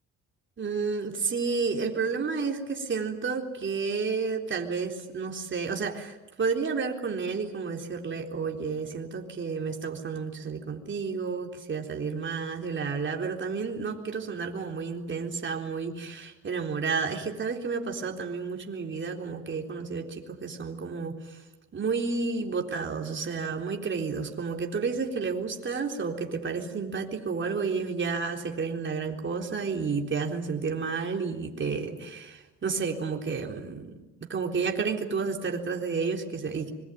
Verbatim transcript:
Mm, sí, el problema es que siento que tal vez, no sé, o sea, podría hablar con él y como decirle, oye, siento que me está gustando mucho salir contigo, quisiera salir más, y bla, bla, bla, pero también no quiero sonar como muy intensa, muy enamorada. Es que tal vez que me ha pasado también mucho en mi vida, como que he conocido chicos que son como muy botados, o sea, muy creídos, como que tú le dices que le gustas o que te parece simpático o algo y ellos ya se creen la gran cosa y te hacen sentir mal y te, no sé, como que, como que ya creen que tú vas a estar detrás de ellos y que, se- y